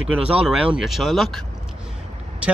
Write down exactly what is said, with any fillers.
windows all around your child lock.